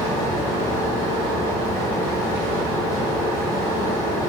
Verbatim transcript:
(no speech)